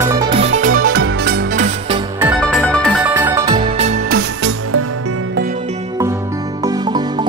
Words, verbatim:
(no speech)